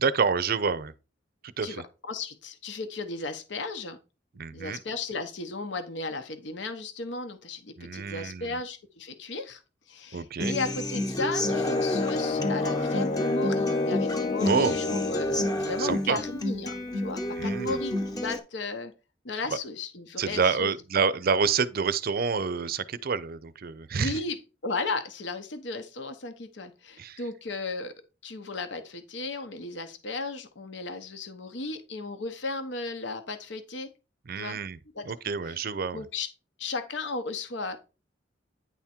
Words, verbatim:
D'accord, ouais, je vois, ouais. Tout à Tu fait. vois? Ensuite, tu fais cuire des asperges. Mmh Les mh. asperges, c'est la saison, mois de mai à la fête des mères justement, donc tu achètes des petites Mmh. asperges que tu fais cuire OK. et à côté de ça, tu fais une sauce à la crème de morille, mais avec des morilles Oh! genre, heu, vraiment Sympa. garnis, hein, tu vois? Pas pas de Mmh. morilles qui battent, heu, dans la Bah, sauce, une c'est de vraie la, heu, sauce. de la de la recette de restaurant, heu, cinq étoiles, heu, donc heu Oui, voilà, c'est la recette de restaurant cinq étoiles. Donc heu, tu ouvres la pâte feuilletée, on met les asperges, on met la sauce aux morilles et on referme, heu, la pâte feuilletée, tu vois? Mmh. Pâte OK, ouais, je vois, ouais. donc ch chacun en reçoit